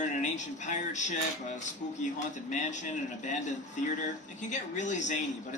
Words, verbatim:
An ancient pirate ship, a spooky haunted mansion, an abandoned theater. It can get really zany, but it's